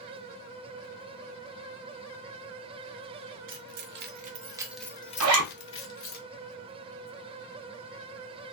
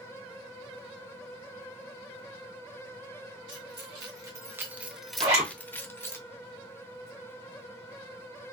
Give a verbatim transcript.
(no speech)